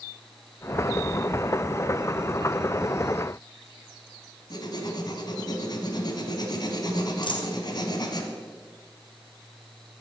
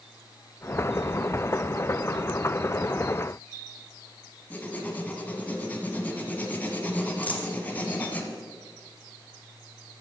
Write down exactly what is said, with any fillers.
(no speech)